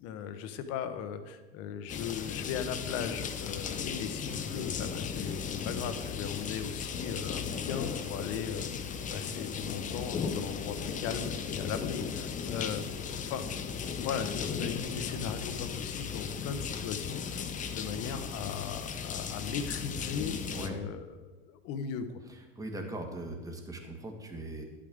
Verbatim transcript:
Heu, je sais pas, heu heu, je je vais à la plage, heu, et s'il pleut, bah, c'est c'est pas grave, je vais emmener aussi, heu, un bouquin pour aller, heu, passer du bon temps dans un endroit plus calme et à l'abri. Heu, enfin, voilà, je voudrais des scénarios pas possibles dans plein de situations, de manière à à à maîtriser, Ouais. heu, au mieux, quoi. Oui, d'accord, de de ce que je comprends, tu es